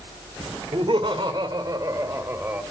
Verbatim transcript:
(no speech)